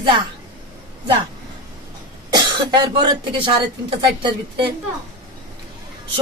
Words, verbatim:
যা যা এরপরের থেকে সাড়ে তিনটা চারটার ভিতরে